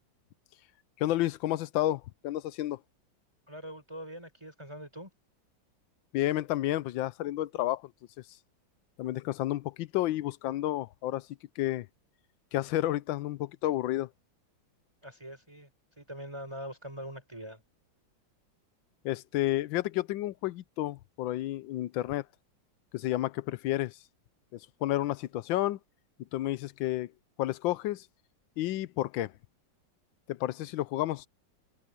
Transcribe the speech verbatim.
¿Qué onda, Luis? ¿Cómo has estado? ¿Qué andas haciendo? Hola Raúl, ¿todo bien? Aquí descansando, ¿y tú? Bien, bien, también, pues ya saliendo del trabajo, entonces también descansando un poquito y buscando ahora sí que qué qué hacer ahorita, ando un poquito aburrido. Así es, sí, sí, también andaba buscando alguna actividad. Este, fíjate que yo tengo un jueguito por ahí en internet que se llama ¿Qué prefieres? Es poner una situación y tú me dices que cuál escoges y por qué. ¿Te parece si lo jugamos?